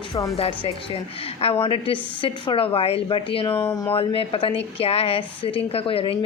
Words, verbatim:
from that section. I wanted to sit for a while, but you know, mall में पता नहीं क्या है, sitting का कोई arrangement